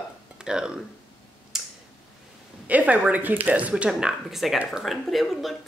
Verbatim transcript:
um, if I were to keep this, which I'm not because I got it for a friend, but it would look